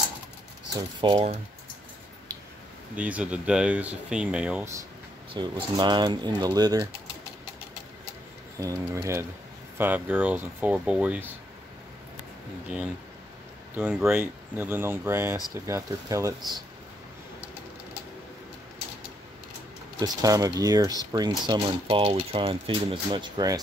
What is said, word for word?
so far. These are the does, the females. So it was nine in the litter, and we had five girls and four boys. Again, doing great, nibbling on grass. They've got their pellets. This time of year, spring, summer, and fall, we try and feed them as much grass